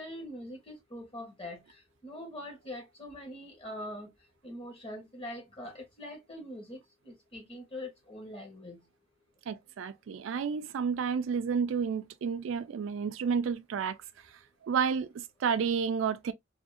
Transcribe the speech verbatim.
Music is proof of that. No words yet, so many uh, emotions. Like uh, it's like the music is speaking to its own language. Exactly. I sometimes listen to in, in, I mean, instrumental tracks while studying or thinking.